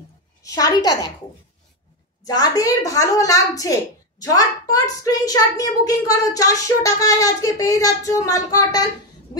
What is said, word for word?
শাড়িটা দেখো, যাদের ভালো লাগছে ঝটপট স্ক্রিনশট নিয়ে বুকিং করো। চারশো টাকায় আজকে পেয়ে যাচ্ছ মাল কটন